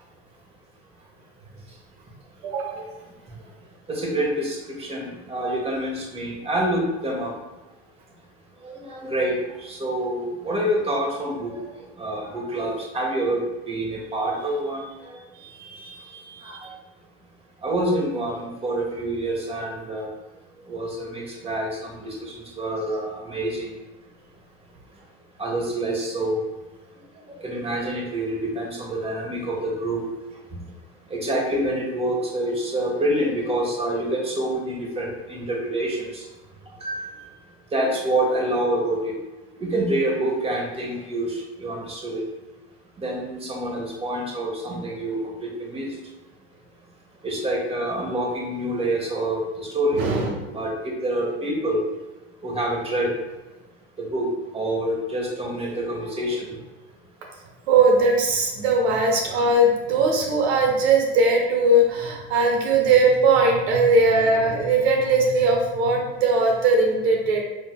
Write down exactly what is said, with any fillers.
That's a great description. Uh, you convinced me. I'll look them up. Great. So, what are your thoughts on book, uh, book clubs? Have you ever been a part of one? I was in one for a few years and uh, was a mixed bag. Some discussions were uh, amazing, others less so. Can you imagine it really depends on the dynamic of the group. Exactly when it works, uh, it's uh, brilliant because uh, you get so many different interpretations. That's what I love about it. You can read a book and think you, sh- you understood it. Then someone else points out something you completely missed. It's like uh, unlocking new layers of the story. But if there are people who haven't read the book or just dominate the conversation, Oh, that's the worst. Or those who are just there to argue their point, uh, regardlessly of what the author intended.